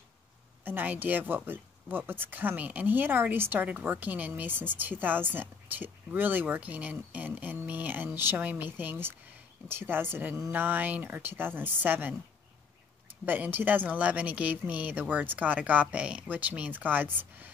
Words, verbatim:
an idea of what was what was coming. And he had already started working in me since two thousand, really working in, in, in me and showing me things in two thousand nine or two thousand seven. But in two thousand eleven, he gave me the words God Agape, which means God's